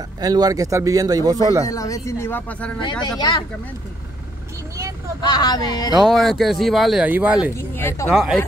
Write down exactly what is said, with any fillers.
En lugar que estar viviendo ahí vos sola. A ver si ni va a pasar en la casa prácticamente. quinientos dólares. A ver. No, es que sí vale, ahí vale. No, es que